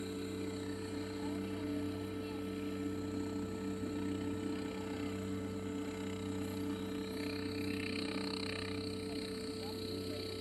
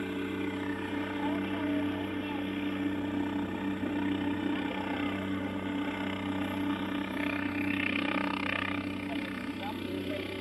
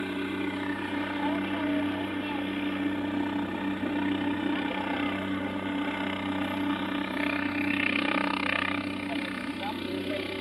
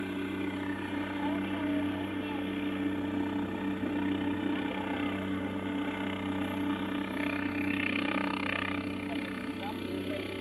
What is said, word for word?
(no speech)